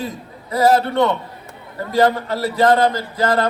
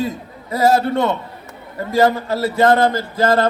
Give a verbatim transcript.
e aduna o e mbiyama Allah jarama jarama